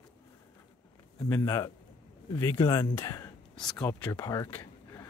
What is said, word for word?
I'm in the Vigeland Sculpture Park